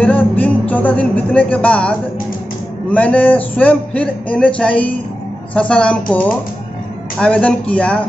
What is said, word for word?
तेरह दिन चौदह दिन बीतने के बाद मैंने स्वयं फिर एन एच आई सासाराम को आवेदन किया